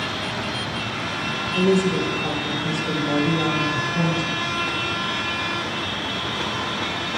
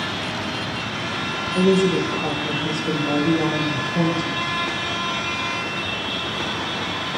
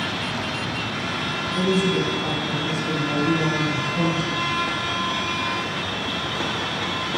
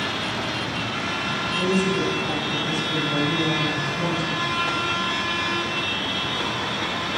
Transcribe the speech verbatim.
Elizabeth.